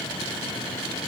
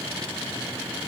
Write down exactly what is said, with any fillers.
(no speech)